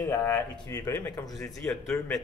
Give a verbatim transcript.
à équilibrer, mais comme je vous ai dit, il y a deux méthodes